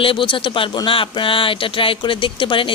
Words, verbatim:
বোঝাতে পারবো না, আপনারা এটা ট্রাই করে দেখতে পারেন।